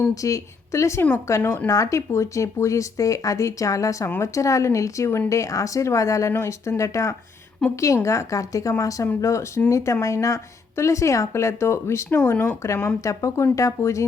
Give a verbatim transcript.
నుంచి తులసి మొక్కను నాటి పూజి పూజిస్తే అది చాలా సంవత్సరాలు నిలిచి ఉండే ఆశీర్వాదాలను ఇస్తుందట. ముఖ్యంగా కార్తీక మాసంలో సున్నితమైన తులసి ఆకులతో విష్ణువును క్రమం తప్పకుండా పూజి